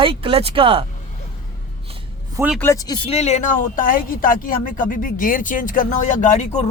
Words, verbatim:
भाई क्लच का full clutch इसलिए लेना होता है कि ताकि हमें कभी भी गियर चेंज करना हो या गाड़ी को